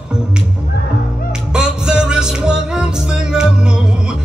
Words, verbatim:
But there is one thing I know.